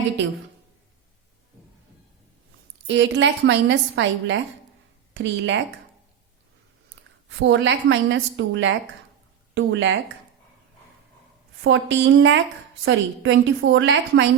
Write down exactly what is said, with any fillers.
negative. eight lakh minus five lakh, three lakh. four lakh minus two lakh, two lakh. fourteen lakh, sorry, twenty-four lakh minus